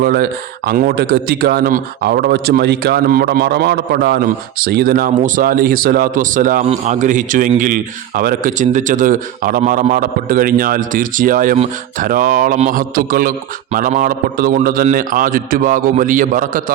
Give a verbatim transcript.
അവളെ അങ്ങോട്ടേക്ക് എത്തിക്കാനും അവിടെ വച്ച് മരിക്കാനും അവിടെ മറമാടപ്പെടാനും സയ്യിദന മൂസ അലൈഹി സ്വലാത്തു വസ്സലാം ആഗ്രഹിച്ചുവെങ്കിൽ അവരൊക്കെ ചിന്തിച്ചത് അവിടെ മറമാടപ്പെട്ട് കഴിഞ്ഞാൽ തീർച്ചയായും ധാരാളം മഹത്തുക്കൾ മറമാടപ്പെട്ടതുകൊണ്ട് തന്നെ ആ ചുറ്റുഭാഗവും വലിയ ബറക്കത്ത്